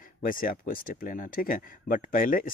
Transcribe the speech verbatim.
वैसे आपको स्टेप लेना, ठीक है। बट पहले